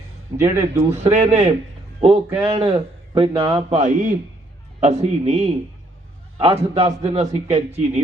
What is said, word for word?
ਜਿਹੜੇ ਦੂਸਰੇ ਨੇ ਉਹ ਕਹਿਣ ਵੀ ਨਾ ਭਾਈ ਅਸੀਂ ਨਹੀਂ, ਅੱਠ ਦਸ ਦਿਨ ਅਸੀਂ ਕੈਂਚੀ ਨਹੀਂ